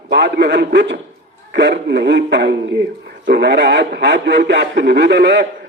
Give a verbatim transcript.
बाद में हम कुछ कर नहीं पाएंगे। तो हमारा आज हाथ जोड़ के आपसे निवेदन है